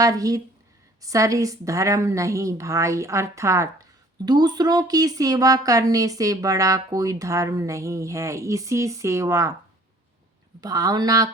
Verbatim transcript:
हित सरिस धर्म नहीं भाई, अर्थात दूसरों की सेवा करने से बड़ा कोई धर्म नहीं है। इसी सेवा भावना